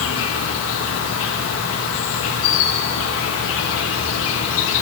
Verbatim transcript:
(no speech)